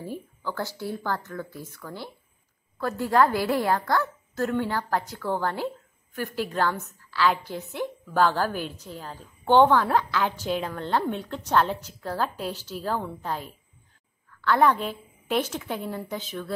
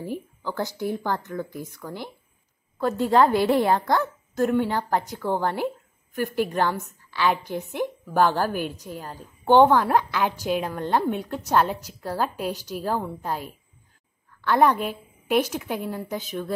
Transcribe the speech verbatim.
ఒక స్టీల్ పాత్రలో తీసుకొని కొద్దిగా వేడయ్యాక తురిమిన పచ్చి కోవాని ఫిఫ్టీ గ్రామ్స్ యాడ్ చేసి బాగా వేడి చేయాలి. కోవాను యాడ్ చేయడం వల్ల మిల్క్ చాలా చిక్కగా టేస్టీగా ఉంటాయి. అలాగే టేస్ట్కి తగినంత షుగర్